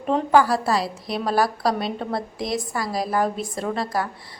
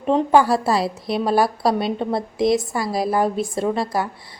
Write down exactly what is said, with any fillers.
कुठून पाहत आहेत हे मला कमेंटमध्ये सांगायला विसरू नका.